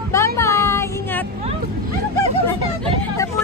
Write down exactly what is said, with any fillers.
Bye-bye! Ingat!